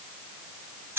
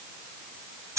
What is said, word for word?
(no speech)